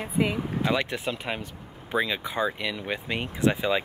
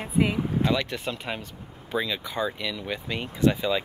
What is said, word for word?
See. I like to sometimes bring a cart in with me because I feel like